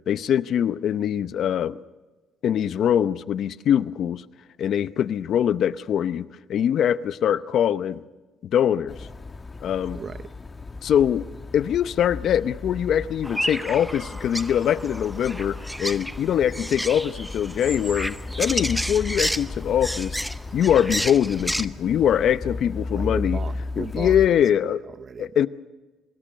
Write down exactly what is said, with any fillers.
They sent you in these uh, in these rooms with these cubicles, and they put these Rolodex for you, and you have to start calling donors. Um, right. So if you start that before you actually even take office, because you get elected in November and you don't actually take office until January, that means before you actually took office, you are beholden to people. You are asking people for money. Yeah. And